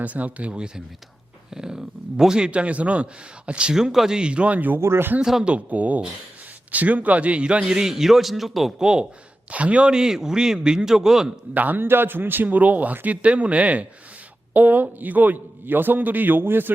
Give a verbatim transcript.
생각도 해보게 됩니다. 모세 입장에서는 지금까지 이러한 요구를 한 사람도 없고 지금까지 이러한 일이 이루어진 적도 없고 당연히 우리 민족은 남자 중심으로 왔기 때문에 어 이거 여성들이 요구했을